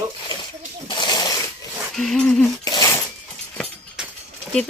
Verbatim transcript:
Dito